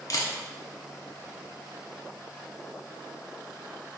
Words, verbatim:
(no speech)